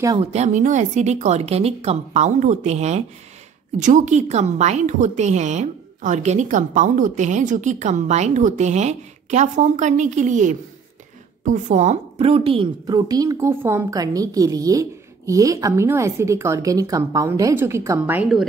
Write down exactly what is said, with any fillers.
क्या होते हैं, अमीनो एसिड एक ऑर्गेनिक कंपाउंड होते हैं जो कि कंबाइंड होते हैं, ऑर्गेनिक कंपाउंड होते हैं जो कि कंबाइंड होते हैं क्या फॉर्म करने के लिए, टू फॉर्म प्रोटीन, प्रोटीन को फॉर्म करने के लिए ये अमीनो एसिड एक ऑर्गेनिक कंपाउंड है जो कि कंबाइंड हो रहा है